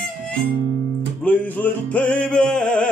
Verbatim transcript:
Please, little baby.